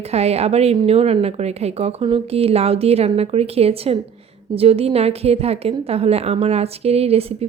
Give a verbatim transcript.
খাই, আবার এমনিও রান্না করে খাই। কখনো কি লাউ দিয়ে রান্না করে খেয়েছেন? যদি না খেয়ে থাকেন তাহলে আমার আজকের এই রেসিপি